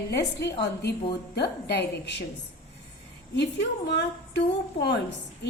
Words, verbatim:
endlessly on the both the directions. If you mark two points